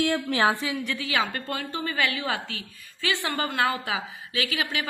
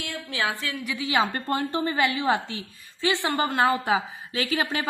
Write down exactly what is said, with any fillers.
यहाँ से यदि यहाँ पे पॉइंटों में वैल्यू आती फिर संभव ना होता, लेकिन अपने